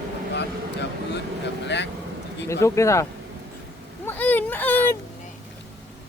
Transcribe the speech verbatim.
ตอนเกือบพื้นเกือบแรงเป็นทุกข์ด้วยค่ะมาอื่นมาอื่น